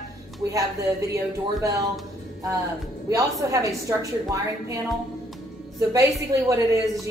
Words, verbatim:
We have the video doorbell. Um, we also have a structured wiring panel. So basically what it is, is